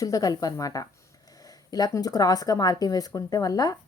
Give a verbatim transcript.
కుచ్చులతో కలిపి అనమాట. ఇలా కొంచెం క్రాస్గా మార్కింగ్ వేసుకుంటే వల్ల